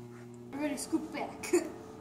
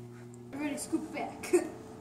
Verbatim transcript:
I'm ready to scoop back.